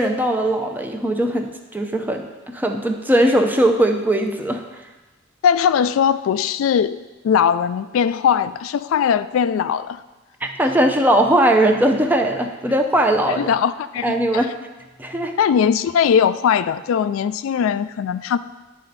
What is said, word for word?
人到了老了以后就很就是很很不遵守社会规则。但他们说不是老人变坏了，是坏人变老了。他真是老坏人就对了，不对，坏老人。老坏人。Anyway， 但年轻的也有坏的，就年轻人可能他